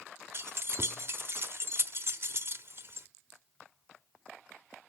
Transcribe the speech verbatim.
(no speech)